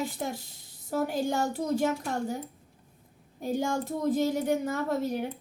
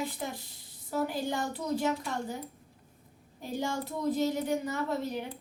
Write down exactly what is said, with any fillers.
Arkadaşlar son elli altı ucam kaldı. elli altı ucu ile de ne yapabilirim?